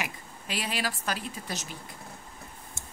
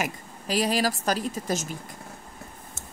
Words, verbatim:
حاجة، هي هي نفس طريقة التشبيك.